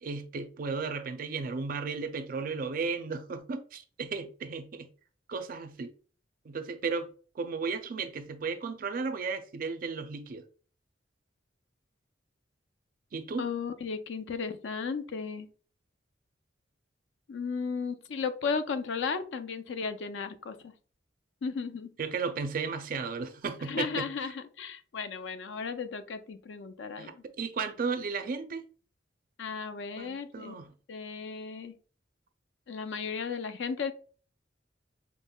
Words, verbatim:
este, puedo de repente llenar un barril de petróleo y lo vendo, este, cosas así. Entonces, pero como voy a asumir que se puede controlar, voy a decir el de los líquidos. ¿Y tú? Oye, qué interesante. Mm, si lo puedo controlar, también sería llenar cosas. Creo que lo pensé demasiado, ¿verdad? Bueno, bueno, ahora te toca a ti preguntar algo. ¿Y cuánto de la gente? A ver, ¿Cuánto? este, la mayoría de la gente